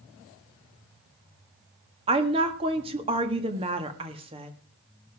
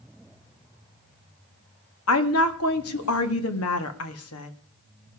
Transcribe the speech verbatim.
I'm not going to argue the matter, I said.